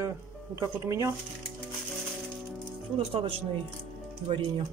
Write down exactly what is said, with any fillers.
Вот как вот у меня. Все достаточно и варенья.